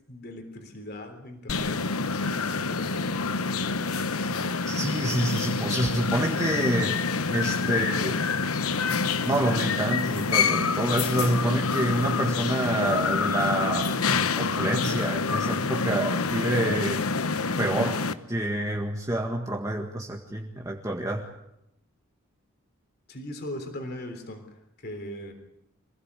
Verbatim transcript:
de electricidad, de internet. Sí, sí, sí, sí, pues se supone que este no los habitantes y todo, todo eso, se supone que una persona de la opulencia en esa época vive peor que un ciudadano promedio, pues aquí en la actualidad. Sí, eso, eso también había visto, que